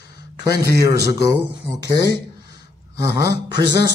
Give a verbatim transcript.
twenty years ago, okay? Uh-huh. Presence